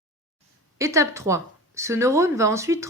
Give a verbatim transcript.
Étape trois. Ce neurone va ensuite